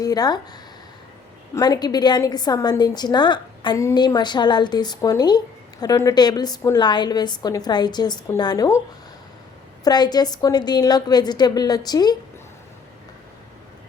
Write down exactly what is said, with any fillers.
జీరా మనకి బిర్యానీకి సంబంధించిన అన్ని మసాలాలు తీసుకొని రెండు టేబుల్ స్పూన్ల ఆయిల్ వేసుకొని ఫ్రై చేసుకున్నాను. ఫ్రై చేసుకొని దీనిలోకి వెజిటేబుల్ వచ్చి